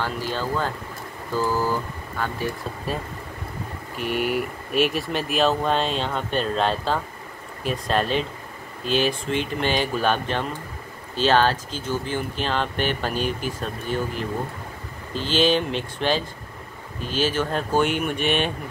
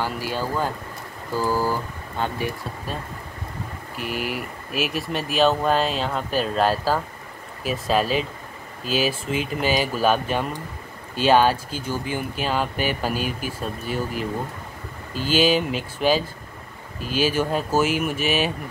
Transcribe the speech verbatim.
मान दिया हुआ है। तो आप देख सकते हैं कि एक इसमें दिया हुआ है यहाँ पे रायता, ये सैलेड, ये स्वीट में गुलाब जामुन, ये आज की जो भी उनके यहाँ पे पनीर की सब्ज़ी होगी वो, ये मिक्स वेज, ये जो है कोई मुझे